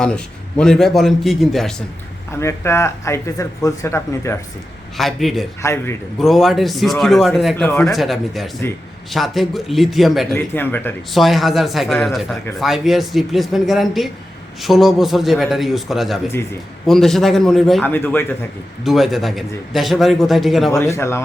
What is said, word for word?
মানুষ। মনির ভাই বলেন কি কিনতে আসছেন? আমি একটা আইপিএস এর ফুল সেটআপ নিতে আসছি, হাইব্রিডের হাইব্রিড গ্রোওয়ার্ডের সিক্স কিলোওয়াটের একটা ফুল সেটআপ নিতে আসছি, সাথে লিথিয়াম ব্যাটারি লিথিয়াম ব্যাটারি ছয় হাজার সাইকেলের, যেটা ফাইভ ইয়ার্স রিপ্লেসমেন্ট গ্যারান্টি, ষোলো বছর যে ব্যাটারি ইউজ করা যাবে। জি জি। কোন দেশে থাকেন মনির ভাই? আমি দুবাইতে থাকি। দুবাইতে থাকেন। দেশের বাড়ি কোথায় ঠিকানা বলেন?